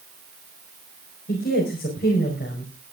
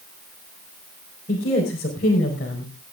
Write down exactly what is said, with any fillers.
He gives his opinion of them.